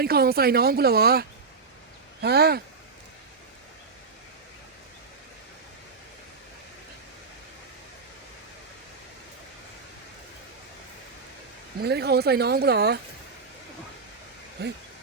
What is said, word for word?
เป็นของใส่น้องกูเหรอวะฮะมึงเล่นของใส่น้องกูเหรอเฮ้ย